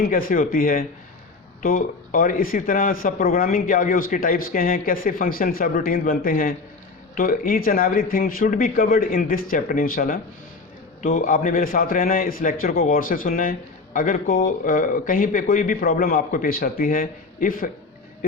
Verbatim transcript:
कैसे होती है, तो और इसी तरह सब प्रोग्रामिंग के आगे उसके टाइप्स के हैं, कैसे फंक्शन सब रूटीन बनते हैं, तो each and every thing should be covered in this chapter इंशाल्लाह। तो आपने मेरे साथ रहना है, इस लेक्चर को गौर से सुनना है। अगर को आ, कहीं पे कोई भी प्रॉब्लम आपको पेश आती है, इफ़